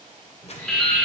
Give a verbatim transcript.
(no speech)